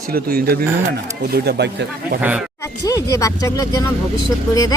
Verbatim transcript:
ছিল তুই ইন্টারভিউ নিয়ে না ও দুইটা বাইকটা পাঠা আছে যে বাচ্চাগুলোর জন্য ভবিষ্যৎ করে দেয়।